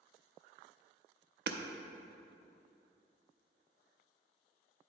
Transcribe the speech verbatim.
(no speech)